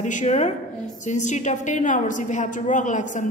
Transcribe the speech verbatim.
Are you sure? Yes. So instead of ten hours, if you have to work like some